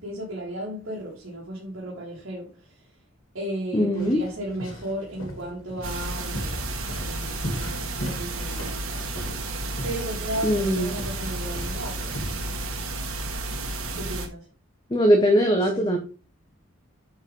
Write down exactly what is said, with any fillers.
Pienso que la vida de un perro, si no fuese un perro callejero, eh, mm-hmm. podría ser mejor en cuanto a... Mm. No, depende del gato también.